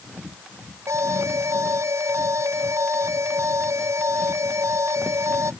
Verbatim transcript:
(no speech)